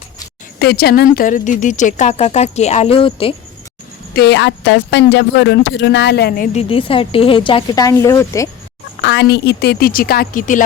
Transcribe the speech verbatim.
त्याच्यानंतर दीदीचे काका काकी आले होते. ते आत्ताच पंजाबवरून फिरून आल्याने दीदीसाठी हे जॅकेट आणले होते आणि इथे तिची काकी तिला